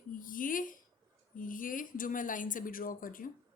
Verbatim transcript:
ये ये जो मैं लाइन से भी ड्रॉ कर रही हूँ